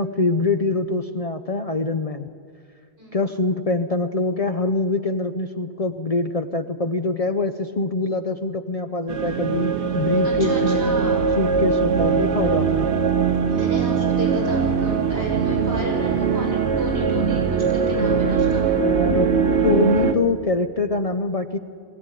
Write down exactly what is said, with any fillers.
Favourite hero तो उसमें आता है आयरन मैन। क्या सूट पहनता है, मतलब वो क्या है हर मूवी के अंदर अपने सूट को अपग्रेड करता है। तो कभी तो क्या है वो ऐसे सूट बुलाता है, सूट अपने आप आ जाता है, कभी ब्रीफ अच्छा केस में अच्छा। सूट केस होता है, देखा होगा आपने। मैंने हाँ उसको देखा था, आयरन मैन आयरन मैन में कौन है, टोनी टोनी कुछ करके नाम है ना उसका। टोनी तो कैरेक्टर का नाम है, बाकी